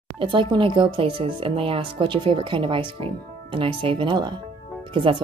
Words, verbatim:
It's like when I go places and they ask, what's your favorite kind of ice cream? And I say vanilla, because that's what